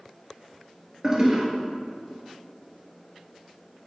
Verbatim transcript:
(no speech)